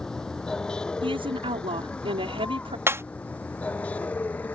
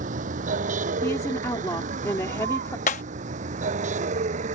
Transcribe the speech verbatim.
He is an outlaw and a heavy pri-